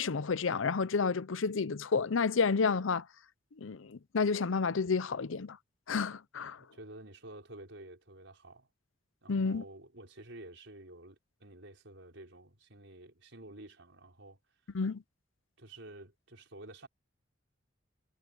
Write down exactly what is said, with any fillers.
什么会这样，然后知道这不是自己的错。那既然这样的话，嗯，那就想办法对自己好一点吧。觉得你说的特别对，也特别的好。然后我其实也是有跟你类似的这种心理心路历程，然后嗯，就是就是所谓的上